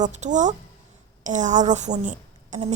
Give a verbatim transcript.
جربتوها عرفوني. انا